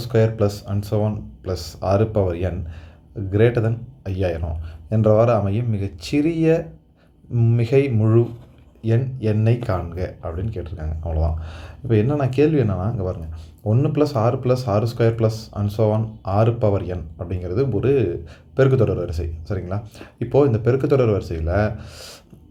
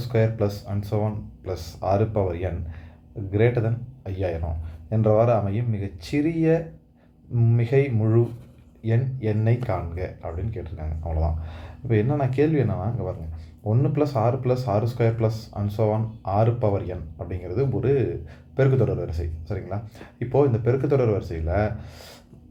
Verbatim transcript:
Square plus and so on plus ஆறு power n greater than ஐயாயிரம் என்றவாறு அமையும் மிகச்சிறிய மிகை முழு எண் எண்ணை காண்க அப்படின்னு கேட்டிருக்காங்க. அவ்வளோதான். இப்போ என்னென்ன கேள்வி என்னன்னா, இங்கே பாருங்கள், ஒன்று ப்ளஸ் ஆறு ப்ளஸ் ஆறு square plus and so on ஆறு பவர் n அப்படிங்கிறது ஒரு பெருக்குத்தொடர் வரிசை. சரிங்களா? இப்போது இந்த பெருக்குத்தொடர் வரிசையில்